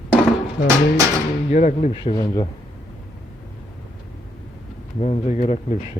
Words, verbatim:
Yani gerekli bir şey bence. Bence gerekli bir şey.